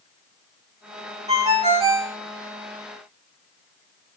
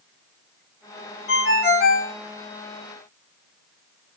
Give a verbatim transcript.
(no speech)